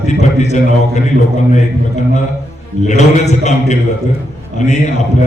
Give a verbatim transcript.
जातीपातीच्या नावाखाली लोकांना एकमेकांना लढवण्याचं काम केलं जातं आणि आपल्या